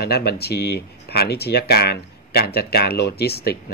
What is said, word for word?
ทางด้านบัญชีพาณิชยการการจัดการโลจิสติกส์